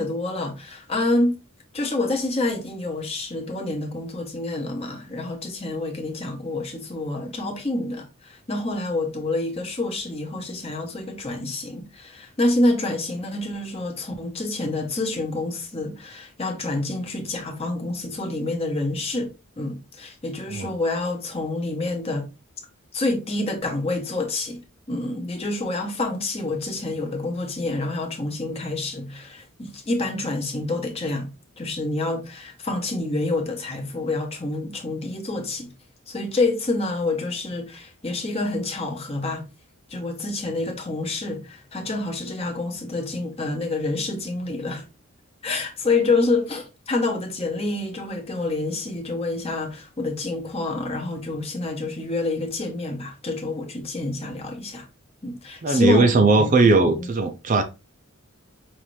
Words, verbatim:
多了。嗯，就是我在新西兰已经有十多年的工作经验了嘛，然后之前我也跟你讲过，我是做招聘的。那后来我读了一个硕士以后，是想要做一个转型。那现在转型呢，就是说从之前的咨询公司要转进去甲方公司做里面的人事，嗯，也就是说我要从里面的最低的岗位做起，嗯，也就是说我要放弃我之前有的工作经验，然后要重新开始。一般转型都得这样，就是你要放弃你原有的财富，要从从低做起。所以这一次呢，我就是也是一个很巧合吧。就是我之前的一个同事，他正好是这家公司的经呃那个人事经理了，所以就是看到我的简历就会跟我联系，就问一下我的近况，然后就现在就是约了一个见面吧，这周五去见一下聊一下，嗯，那你为什么会有这种转